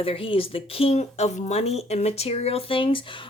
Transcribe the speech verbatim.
whether he is the king of money and material things,